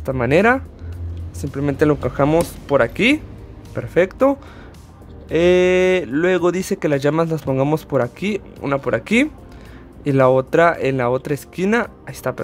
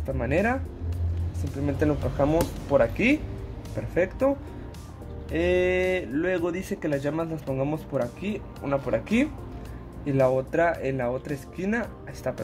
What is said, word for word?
esta manera. Simplemente lo encajamos por aquí. Perfecto. eh, Luego dice que las llamas las pongamos por aquí. Una por aquí y la otra en la otra esquina. Ahí está, perfecto.